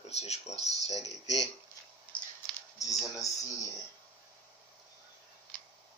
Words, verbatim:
vocês conseguem ver, dizendo assim, é,